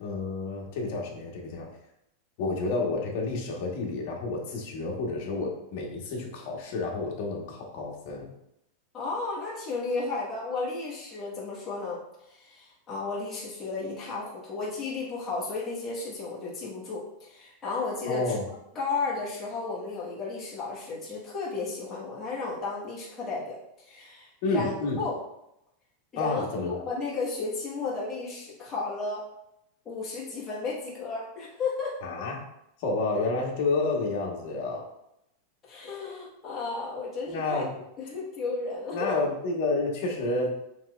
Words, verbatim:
呃，这个叫什么呀？这个叫，我觉得我这个历史和地理，然后我自学，或者是我每一次去考试，然后我都能考高分。哦，那挺厉害的。我历史怎么说呢？啊，我历史学的一塌糊涂，我记忆力不好，所以那些事情我就记不住。然后我记得初哦，高二的时候，我们有一个历史老师，其实特别喜欢我，他让我当历史课代表。然嗯嗯后，然啊，怎么了？后我那个学期末的历史考了五十几分，没及格儿。啊？好吧，原来是这个样子呀。啊，我真是太 那丢人了。那这个确实。